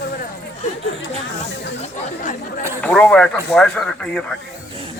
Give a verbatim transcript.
পুরো একটা বয়সের একটা ইয়ে থাকে।